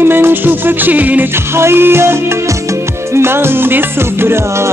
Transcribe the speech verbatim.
ما نشوفك شي نتحير، ما عندي صبر